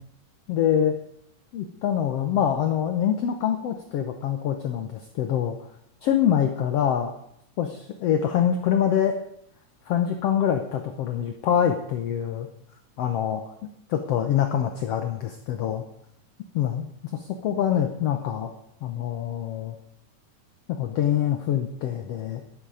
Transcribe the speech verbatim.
で、行ったのが、まあ、あの、人気の観光地といえば観光地なんですけど、チェンマイから少し、えーと、半車でさんじかんぐらい行ったところにパーイっていう、あの、ちょっと田舎町があるんですけど、まあ、そこがね、なんか、あのーなんか田園風景で、